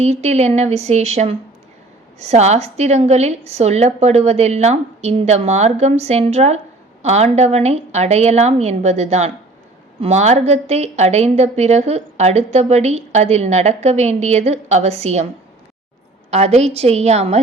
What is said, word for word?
சீட்டில் என்ன விசேஷம்? சாஸ்திரங்களில் சொல்லப்படுவதெல்லாம் இந்த மார்க்கம் சென்றால் ஆண்டவனை அடையலாம் என்பதுதான். மார்க்கத்தை அடைந்த பிறகு அடுத்தபடி அதில் நடக்க வேண்டியது அவசியம். அதை செய்யாமல்